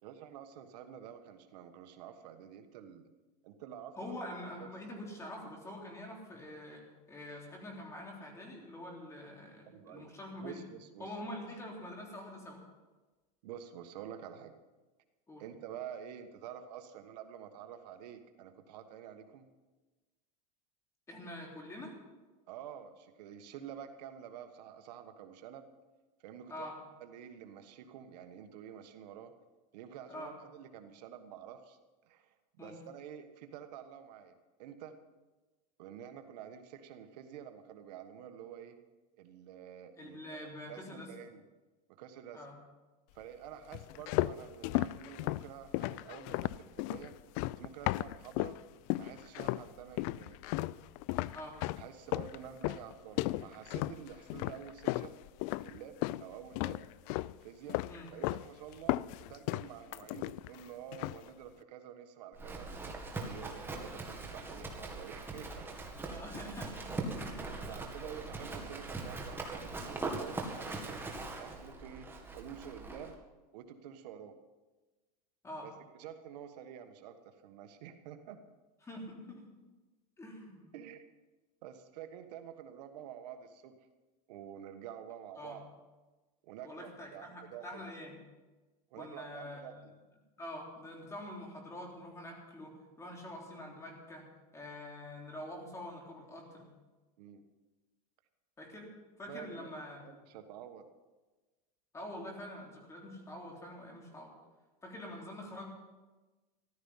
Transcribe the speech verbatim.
يا باشا احنا اصلا صاحبنا ده ما كانش ما كناش نعرفه في اعدادي. انت ال... انت اللي عرفته هو ال- هو انت ما كنتش تعرفه، بس هو كان يعرف. آه، آه، صاحبنا كان معانا في اعدادي، اللي هو ال- ايوه ايوه. المشترك ما بص بيننا. بص هو بص هما الاثنين كانوا في مدرسه واحده سوا. بص بص اقول لك على حاجه. قول. انت بقى ايه، انت تعرف اصلا ان انا قبل ما اتعرف عليك انا كنت حاطط عيني عليكم. احنا كلنا. اه شك- الشله بقى الكامله بقى بصاح- صاحبك ابو شنب، فاهمني، كنت واحد اه اللي ايه اللي ممشيكم، يعني انتوا ايه ماشيين وراه. يمكن عشان هو الوحيد اه اللي كان بيشنب ما اعرفش. بس انا ممكن. ايه، في ثلاثه علقوا معايا انت، وان احنا كنا قاعدين في سيكشن الفيزياء لما كانوا بيعلمونا اللي هو ايه ال- ال- ال- بكسر الرسم الرسم. البياني، مقياس الرسم. اه فانا حاسس برضو انا كنت عارف ايه، ممكن انا كنت اول ما دخلت الكليه كنت ممكن اسمع محاضره ما احسش ان انا حضرتها يومين، اه حاسس برضو ان انا دماغي عطلانه، فحسيت الاحساس ده اول سيكشن في اللاب او اول فيزياء. لقيت امم ما شاء الله بتتكلم مع المعيد تقول له اه ونضرب في كذا ونقسم على كذا ونفتح ونفتح ونقفل. بعد كده ايه دخلنا الدنيا النهارده انتوا ايه بيمشوا قدام وانتوا بتمشوا وراه، بس اه اكتشفت ان هو سريع مش اكتر في المشي. بس فاكر انت ايام ما كنا بنروح بقى مع بعض الصبح ونرجعوا بقى مع بعض اه والله وناكلوا كانت عند عم كانت احلى ضاحي ايام. وناكلوا عند عم ضاحي. ولا اه نطلعوا من المحاضرات، نروح ناكلوا، نروح نشرب عصير عند مكة، آه نروحوا سوا نركب القطر. مم. فاكر فاكر والله دي ذكريات لما. مش هتعوض. اه والله فعلا ذكريات مش هتعوض، فعلا وايام مش هتعوض. فاكر لما نزلنا خرجنا.